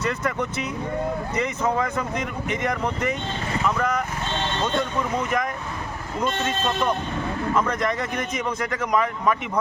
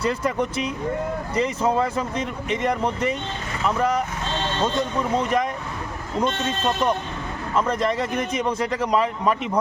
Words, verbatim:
চেষ্টা করছি যে এই সমবায় সমিতির এরিয়ার মধ্যেই আমরা হোসেনপুর মৌজায় উনত্রিশ শতক আমরা জায়গা কিনেছি এবং সেটাকে মাটি